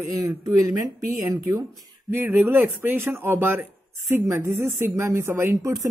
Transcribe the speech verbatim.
in two element P and Q, we regular expression of our sigma. This is sigma means our inputs